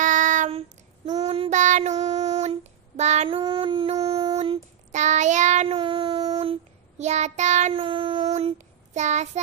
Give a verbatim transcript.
lam, nun banun, banun nun, tayanun, yatanun, sasa